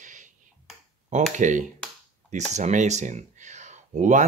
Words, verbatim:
Okay, this is amazing. What